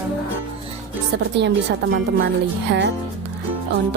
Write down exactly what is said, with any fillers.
Seperti yang bisa teman-teman lihat, untuk